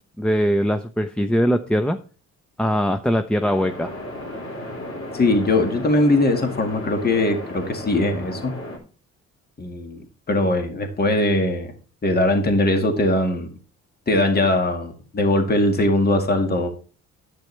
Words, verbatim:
de la superficie de la Tierra a- hasta la Tierra hueca. Sí, yo, yo también vi de esa forma, creo que, creo que sí es eso. Y, pero eh, después de, de dar a entender eso, te dan, te dan ya de golpe el segundo asalto.